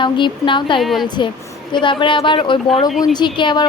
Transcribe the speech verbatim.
নাও gift নাও তাই বলছে। তো তারপরে আবার ওই বড় বুঞ্জিকে আবার